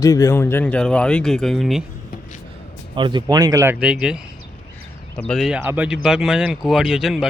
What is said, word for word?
બધી બેહું છે ને ચરવા આવી ગઈ કયું નહીં, અડધી પોણી કલાક થઈ ગઈ. તો બધી આ બાજુ ભાગમાં છે ને કુવાડીઓ છે ને